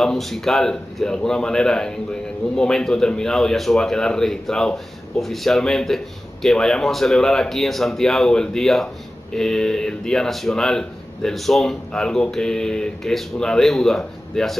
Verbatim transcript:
musical, que de alguna manera en, en un momento determinado ya eso va a quedar registrado oficialmente, que vayamos a celebrar aquí en Santiago el día, eh, el Día Nacional del Son, algo que, que es una deuda de hace